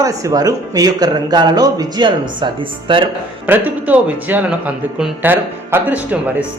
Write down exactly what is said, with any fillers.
రాశి వారు మీ యొక్క రంగాలలో విజయాలను సాధిస్తారు. ప్రతిభతో విజయాలను అందుకుంటారు. అదృష్టం వరిస్తారు.